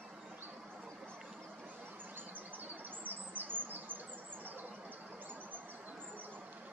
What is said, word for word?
(no speech)